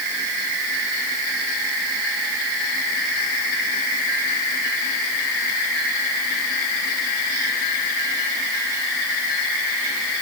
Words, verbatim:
(no speech)